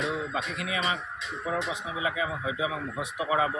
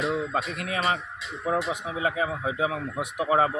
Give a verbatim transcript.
আৰু বাকীখিনি আমাক ওপৰৰ প্ৰশ্নবিলাকে আমাক হয়তো আমাক মুখস্থ কৰাব।